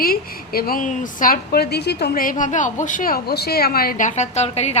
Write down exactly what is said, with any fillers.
এবং সার্ভ করে দিয়েছি। তোমরা এইভাবে অবশ্যই অবশ্যই আমার ডাঁটার তরকারি